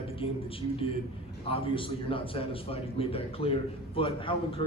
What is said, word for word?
the game that you did. Obviously, you're not satisfied. You've made that clear. But how encouraging